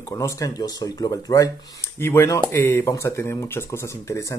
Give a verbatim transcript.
conozcan, yo soy Global Drive y bueno, eh, vamos a tener muchas cosas interesantes